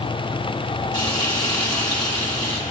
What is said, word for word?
(no speech)